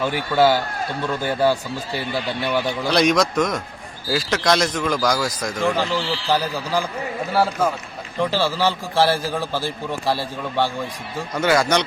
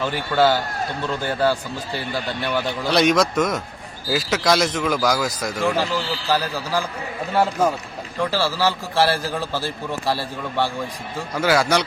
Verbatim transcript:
ಅವರಿಗೆ ಕೂಡ ತುಂಬ ಹೃದಯದ ಸಂಸ್ಥೆಯಿಂದ ಧನ್ಯವಾದಗಳು. ಅಲ್ಲ, ಇವತ್ತು ಎಷ್ಟು ಕಾಲೇಜುಗಳು ಭಾಗವಹಿಸ್ತಾ ಇದ್ದಾರೆ? ಟೋಟಲ್ ಇವತ್ತು ಕಾಲೇಜ್ ಹದಿನಾಲ್ಕು ಹದಿನಾಲ್ಕು ಟೋಟಲ್ ಹದಿನಾಲ್ಕು ಕಾಲೇಜುಗಳು, ಪದವಿ ಪೂರ್ವ ಕಾಲೇಜುಗಳು ಭಾಗವಹಿಸಿದ್ದು. ಅಂದ್ರೆ ಹದಿನಾಲ್ಕು